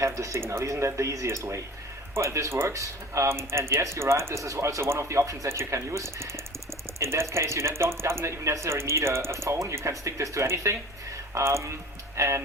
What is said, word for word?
have the signal. Isn't that the easiest way? Well, this works, um, and yes, you're right, this is also one of the options that you can use. In that case, you don't doesn't even necessarily need a, a phone, you can stick this to anything. Um, and